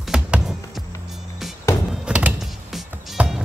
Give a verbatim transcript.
(no speech)